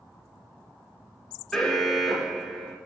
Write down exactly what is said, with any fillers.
(no speech)